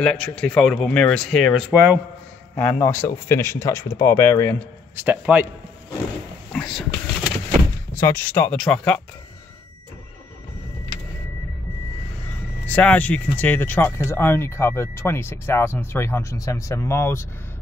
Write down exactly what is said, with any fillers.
Electrically foldable mirrors here as well, and nice little finishing touch with the Barbarian step plate. So I'll just start the truck up. So as you can see, the truck has only covered twenty-six thousand three hundred seventy-seven miles